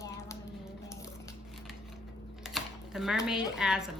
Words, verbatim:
The mermaid asthma.